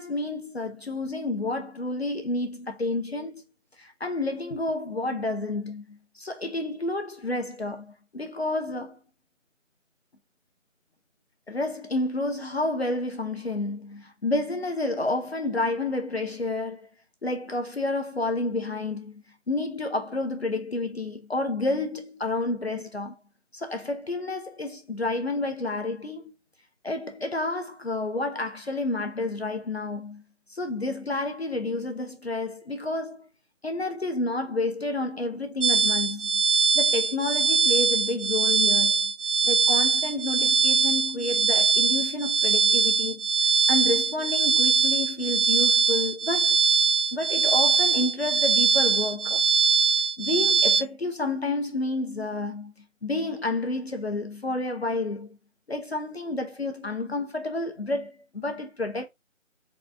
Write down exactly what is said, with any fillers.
means uh, choosing what truly needs attention and letting go of what doesn't. So it includes rest uh, because uh, rest improves how well we function. Business is often driven by pressure, like a fear of falling behind, need to approve the productivity, or guilt around rest. uh. So effectiveness is driven by clarity. It it asks uh, what actually matters right now. So this clarity reduces the stress because energy is not wasted on everything at once. The technology plays a big role here. The constant notification creates the illusion of productivity, and responding quickly feels useful, but but it often interests the deeper work. Being effective sometimes means uh, being unreachable for a while, like something that feels uncomfortable, but, but it protects.